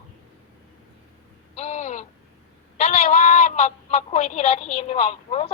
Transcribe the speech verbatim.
อืมก็เลยว่ามามาคุยทีละทีมดีกว่ารู้สึก